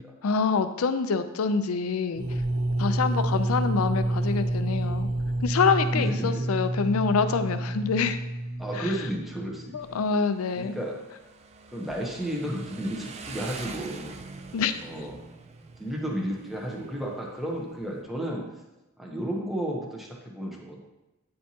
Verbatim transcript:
아 어쩐지, 어쩐지. 다시 한번 감사하는 마음을 가지게 되네요. 근데 사람이 꽤 이제 있었어요, 변명을 하자면. 네. 아 그럴 수도 있죠, 그럴 수도 있죠. 아 네. 그러니까 그 날씨도 미리 해 가지고 어 일도 미리 해 가지고 그리고 아까 그런 그러니까 저는 아 요런 거부터 시작해 보면 좋